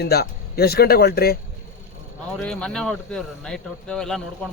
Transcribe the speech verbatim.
ಇಂದ ಎಷ್ಟು ಗಂಟೆಗೆ ಹೊರಟ್ರಿ? ನಾವು ರೀ ಮೊನ್ನೆ ಹೊರಡ್ತೀವ್ರಿ, ನೈಟ್ ಹೊರಡ್ತೇವೆ, ಎಲ್ಲ ನೋಡ್ಕೊಂಡು